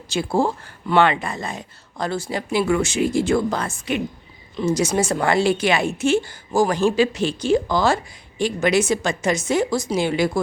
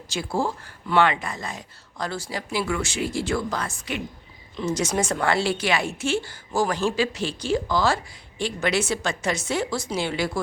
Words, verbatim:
बच्चे को मार डाला है। और उसने अपनी ग्रोसरी की जो बास्केट जिसमें सामान लेके आई थी वो वहीं पे फेंकी और एक बड़े से पत्थर से उस नेवले को